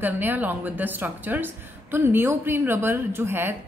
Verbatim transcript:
करने along with the structures। तो neoprene rubber जो है